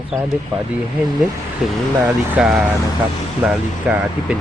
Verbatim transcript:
ซ้ายเลี้ยวขวาดีให้นึกถึงนาฬิกานะครับนาฬิกาที่เป็น